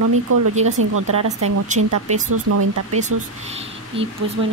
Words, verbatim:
económico, lo llegas a encontrar hasta en ochenta pesos, noventa pesos. Y pues bueno,